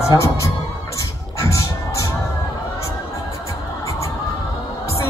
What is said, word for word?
枪。